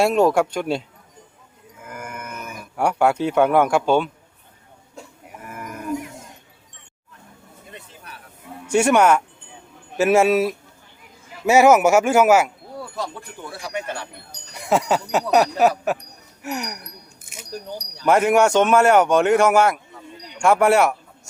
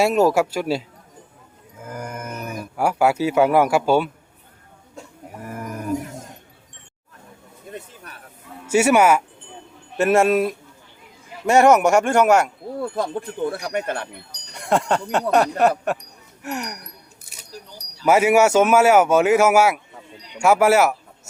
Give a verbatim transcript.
แองโลครับชุดนี้อ๋อฝากพี่ฝากน้องครับผมสี่สิบห้าเป็นเงินแม่ท้องบ่ครับหรือท้องว่างโอ้ท้องวัตถุโตนะครับในตลาดนี่ผมมีหัวหมูนะครับหมายถึงว่าสมมาแล้วบ่หรือท้องว่างทับมาแล้ว